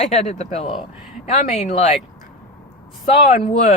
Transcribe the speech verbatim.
head hit the pillow. I mean, like, sawing wood.